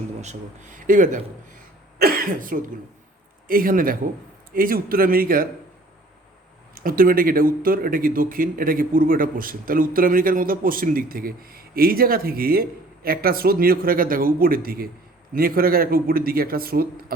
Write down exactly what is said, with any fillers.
তোমার সাগর। এইবার দেখো স্রোতগুলো এইখানে দেখো, এই যে উত্তর আমেরিকার, উত্তর আমেরিকা এটা উত্তর, এটা কি দক্ষিণ, এটা কি পূর্ব, এটা পশ্চিম, তাহলে উত্তর আমেরিকার মতো পশ্চিম দিক থেকে এই জায়গা থেকে একটা স্রোত নিরক্ষরেখার দেখো উপরের দিকে, নিরক্ষরেখার একটা উপরের দিকে একটা স্রোত